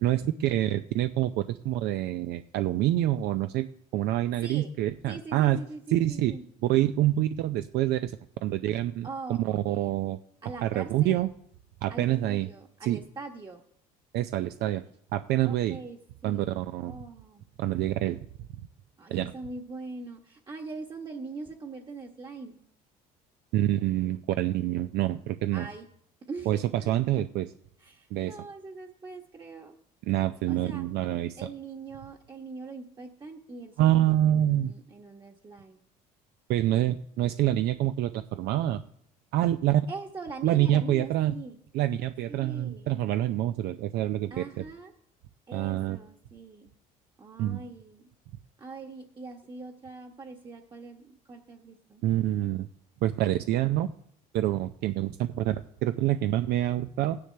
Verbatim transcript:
no es ni que tiene como potes como de aluminio o no sé, como una vaina gris Sí, que sí, echa. sí, sí, sí, Ah, sí, sí, sí, sí, sí, sí. sí. Voy un poquito después de eso, cuando llegan Oh, como a la a refugio, cárcel, al apenas ahí. refugio, al Sí, estadio. eso, al estadio. Apenas voy Ok, ahí, sí. cuando, Oh, cuando llega él, ay, está allá. muy bueno. Ah, ya ves donde el niño se convierte en slime. Mm, ¿cuál niño? No, creo que no. Ay. ¿O eso pasó antes o después de eso? No, eso es después, creo. Nada, pues O no, sea, no lo he visto. el niño, el niño lo infectan y él se convierte en Ah, un, en un slime. pues no, es- no es que la niña como que lo transformaba. Ah, la, Eso, la la niña, la niña podía, niña, tra- sí. la niña podía tra- Sí. transformarlos en monstruos. Eso era lo que podía hacer. Ajá, Ah, eso, sí. mm, Ay. A ver, y, y así otra parecida, ¿cuál, es- cuál te has visto? mm, pues parecía, ¿no? Pero que me gustan, pues, creo que la que más me ha gustado